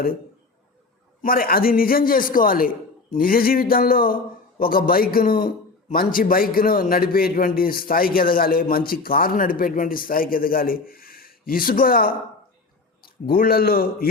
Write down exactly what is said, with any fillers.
మరి అది నిజం చేసుకోవాలి. నిజ జీవితంలో ఒక బైక్ను మంచి బైక్ను నడిపేటువంటి స్థాయికి ఎదగాలి, మంచి కారు నడిపేటువంటి స్థాయికి ఎదగాలి. ఇసుక గూళ్ళల్లో